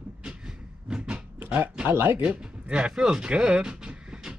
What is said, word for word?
I I like it. Yeah, it feels good.